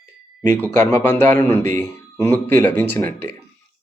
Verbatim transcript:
మీకు కర్మబంధాల నుండి విముక్తి లభించినట్టే.